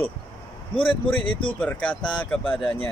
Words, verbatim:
Murid-murid itu berkata kepadanya,